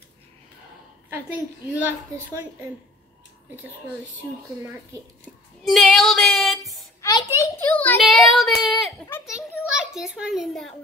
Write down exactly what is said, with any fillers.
I think you like this one, and it's just from the supermarket. Nailed it! I think you like Nailed it! I think you like this one and that one.